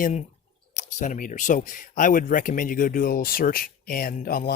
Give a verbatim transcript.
in centimeters. So I would recommend you go do a little search and online.